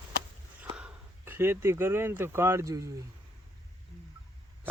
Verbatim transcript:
ખેતી કરવી ને તો કાળજી જોઈએ.